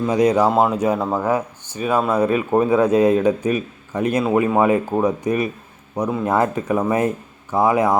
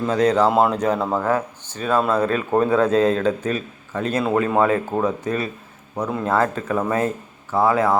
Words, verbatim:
ஸ்ரீமதே ராமானுஜாய நமக. ஸ்ரீராம் நகரில் கோவிந்தராஜையா இடத்தில் கலியன் ஒளிமாலை கூடத்தில் வரும் ஞாயிற்றுக்கிழமை காலை